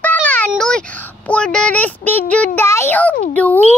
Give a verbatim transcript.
pangandoy for the rest video dayog do.